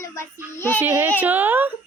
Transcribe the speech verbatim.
ভালোবাসি। খুশি হয়েছো?